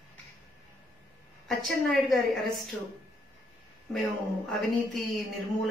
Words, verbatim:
అచ్చెన్నాయుడు గారి అరెస్టు మేము అవినీతి నిర్మూలన